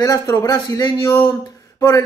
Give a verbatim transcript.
El astro brasileño por el